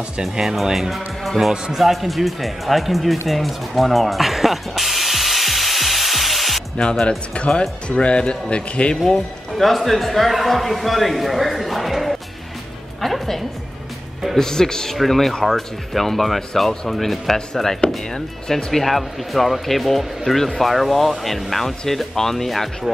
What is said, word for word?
and handling the most. Because I can do things. I can do things with one arm. Now that it's cut, thread the cable. Dustin, start fucking cutting, bro. I don't think. This is extremely hard to film by myself, so I'm doing the best that I can. Since we have the throttle cable through the firewall and mounted on the actual